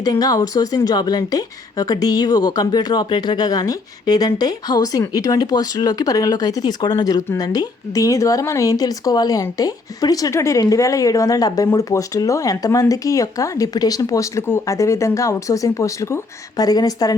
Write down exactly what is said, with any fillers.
విధంగా అవుట్సోర్సింగ్ జాబులు అంటే ఒక డిఈఓ కంప్యూటర్ ఆపరేటర్గా కానీ లేదంటే హౌసింగ్ ఇటువంటి పోస్టుల్లోకి పరిగణలోకి అయితే తీసుకోవడం జరుగుతుందండి. దీని ద్వారా మనం ఏం తెలుసుకోవాలి అంటే ఇప్పుడు ఇచ్చినటువంటి రెండు వేల ఏడు వందల డెబ్బై మూడు పోస్టుల్లో ఎంతమందికి యొక్క డిప్యూటేషన్ పోస్టులకు అదేవిధంగా అవుట్సోర్సింగ్ పోస్టులకు పరిగణిస్తారని